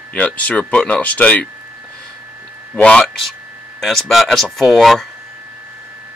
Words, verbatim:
You know, see we're putting on a steady watts. That's about that's a four.